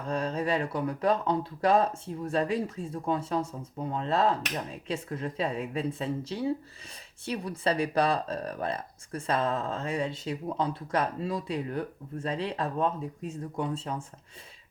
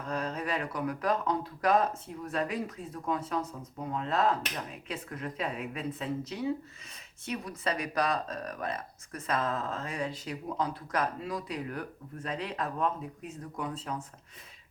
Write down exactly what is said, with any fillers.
révèle comme peur. En tout cas, si vous avez une prise de conscience en ce moment-là, dire mais qu'est-ce que je fais avec vingt-cinq djinns? Si vous ne savez pas euh, voilà, ce que ça révèle chez vous, en tout cas, notez-le, vous allez avoir des prises de conscience.